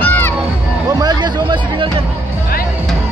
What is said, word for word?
Oh, mahal guys, oh, mas,